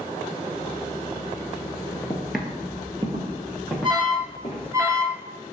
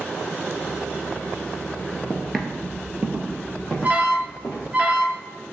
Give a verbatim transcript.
(no speech)